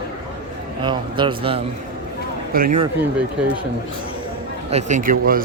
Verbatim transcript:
Oh, there's them. But on European Vacation, I think it was